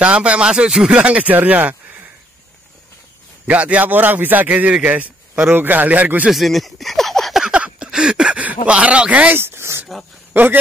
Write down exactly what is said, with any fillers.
Sampai masuk jurang kejarnya. Nggak tiap orang bisa guys ini guys. Perlu keahlian khusus ini. Warok guys. Oke.